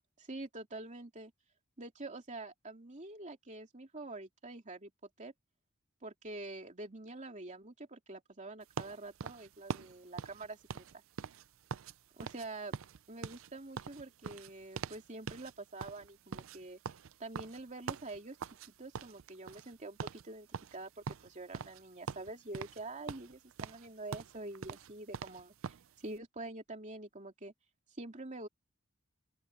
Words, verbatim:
Sí, totalmente. De hecho, o sea, a mí la que es mi favorita de Harry Potter, porque de niña la veía mucho porque la pasaban a cada rato, es la de la cámara secreta. O sea, me gusta mucho porque pues siempre la pasaban y como que también el verlos a ellos chiquitos como que yo me sentía un poquito identificada porque pues yo era una niña, ¿sabes? Y yo decía, ay, ellos están haciendo eso y así de como, si ellos pueden, yo también y como que siempre me